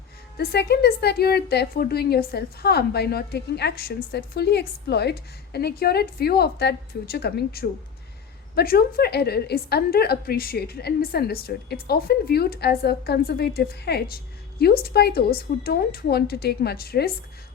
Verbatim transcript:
The second is that you are therefore doing yourself harm by not taking actions that fully exploit an accurate view of that future coming true. But room for error is underappreciated and misunderstood. It's often viewed as a conservative hedge used by those who don't want to take much risk